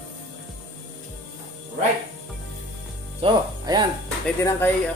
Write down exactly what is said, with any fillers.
Alright. So, ayan. Ready na kayo.